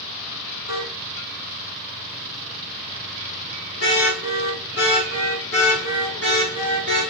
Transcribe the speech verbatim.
(no speech)